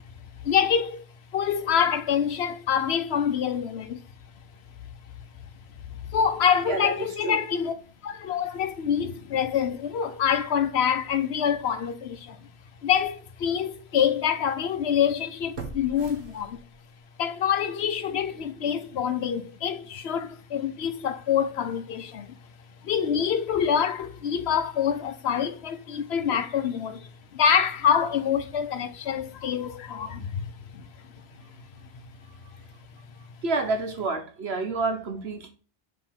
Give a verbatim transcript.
Yet it pulls our attention away from real moments. So I would Yeah, like that to is say true. that emotional closeness needs presence, you know, eye contact and real conversation. When screens take that away, relationships lose warmth. Technology shouldn't replace bonding, it should simply support communication. We need to learn to keep our phones aside when people matter more. That's how emotional connection stays strong. Yeah, that is what. Yeah, you are completely